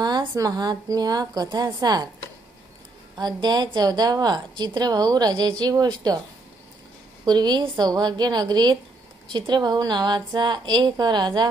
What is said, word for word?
मास महात्म्य कथासार अध्याय चौदावा. चित्रभाऊ राजाची गोष्ट. पूर्वी सौभाग्य नगरीत चित्रभाऊ नावाचा एक राजा